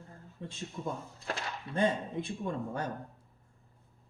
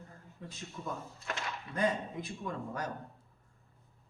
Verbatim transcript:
육십구 번. 네, 육십구 번은 뭐가요?